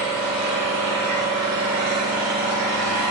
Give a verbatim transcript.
(no speech)